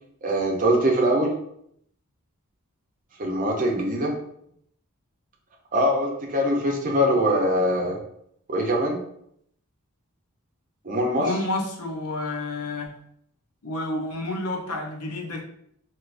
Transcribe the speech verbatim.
آه، انت قلت ايه في الاول؟ في المناطق الجديده. اه، قلت كاريو فيستيفال و... وايه كمان؟ ومول ومول مصر. مصر و... و- ومول اللي هو بتاع الجديد ده.